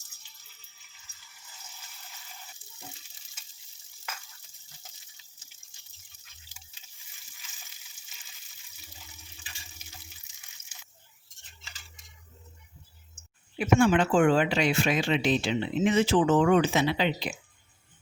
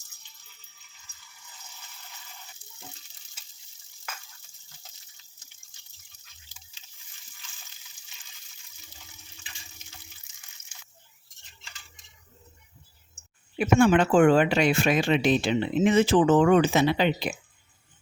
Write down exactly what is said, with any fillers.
ഇപ്പം നമ്മുടെ കൊഴുവ dry fry ready ആയിട്ടുണ്ട്. ഇനി ഇത് ചൂടോടുകൂടി തന്നെ കഴിക്കാം.